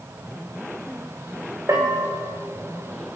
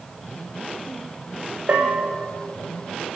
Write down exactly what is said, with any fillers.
(no speech)